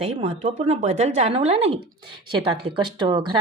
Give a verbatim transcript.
काही महत्त्वपूर्ण बदल जाणवला नाही. शेतातले कष्ट, घरात